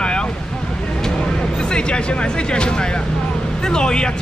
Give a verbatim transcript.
係啊！你四隻上嚟，四隻上嚟啦！啲內嘢。